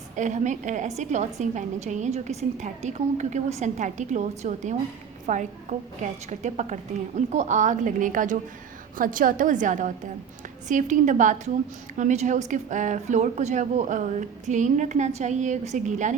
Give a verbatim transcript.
हमें ऐसे क्लॉथ्स नहीं पहनने चाहिए जो कि सिंथेटिक हों, क्योंकि वो सिंथेटिक क्लॉथ्स जो होते हैं वो फायर को कैच करते पकड़ते हैं, उनको आग लगने का जो ख़दशा होता है वो ज़्यादा होता है। सेफ्टी इन द बाथरूम, हमें जो है उसके फ्लोर को जो है वो क्लीन रखना चाहिए, उसे गीला